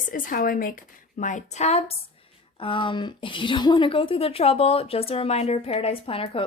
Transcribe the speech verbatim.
This is how I make my tabs. Um, if you don't want to go through the trouble, just a reminder, Paradise Planner Co.